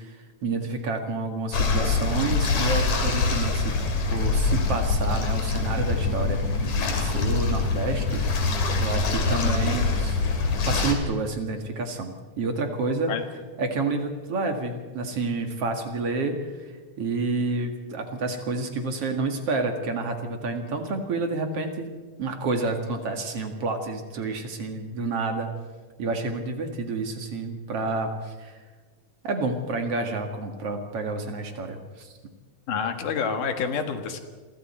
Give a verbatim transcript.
me identificar com algumas situações e por se passar, né, o cenário da história do Nordeste, eu acho que também facilitou essa identificação. E outra coisa é que é um livro leve, assim, fácil de ler e acontece coisas que você não espera, que a narrativa está indo tão tranquila, de repente uma coisa acontece, assim, um plot twist, assim, do nada. E eu achei muito divertido isso, assim, pra... é bom para engajar, para pegar você na história. Ah, que legal. É que é a minha dúvida.